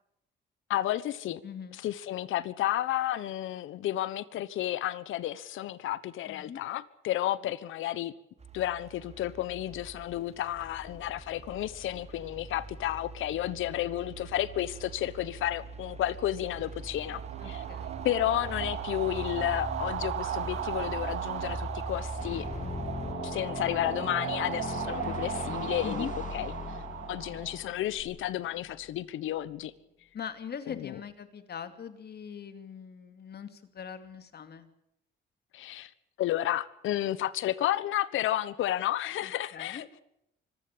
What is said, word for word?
A volte sì. Mh-mh. Sì, sì, mi capitava, mhmm, devo ammettere che anche adesso mi capita in Mh-mh. realtà, però perché magari durante tutto il pomeriggio sono dovuta andare a fare commissioni, quindi mi capita: "Okay, oggi avrei voluto fare questo, cerco di fare un qualcosina dopo cena." Okay. Però non è più il: "Oggi ho questo obiettivo, lo devo raggiungere a tutti i costi senza arrivare a domani." Adesso sono più flessibile e Mh-mh. dico: "Okay, oggi non ci sono riuscita, domani faccio di più di oggi." Ma invece ti è Quindi mai capitato di, mhmm, non superare un esame? Allora, mhmm, faccio le corna, però ancora no. Okay.